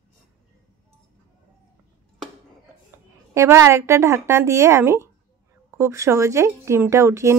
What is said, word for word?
এবার আরেকটা ঢাকনা দিয়ে আমি খুব সহজেই ডিমটা উঠিয়ে